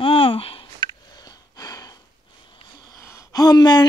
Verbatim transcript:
Oh. Oh man.